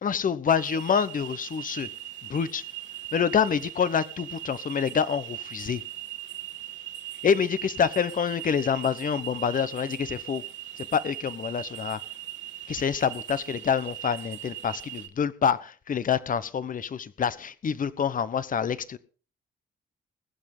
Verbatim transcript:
Un sauvagement de ressources brutes. Mais le gars me dit qu'on a tout pour transformer. Les gars ont refusé. Et il me dit que cette affaire, quand que les ambassadeurs ont bombardé la Sonara, il dit que c'est faux. Ce n'est pas eux qui ont bombardé la Sonara. Que c'est un sabotage que les gars m'ont fait en interne parce qu'ils ne veulent pas que les gars transforment les choses sur place. Ils veulent qu'on renvoie ça à l'extérieur.